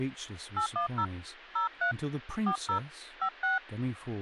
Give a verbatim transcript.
speechless with surprise, until the princess, coming forward,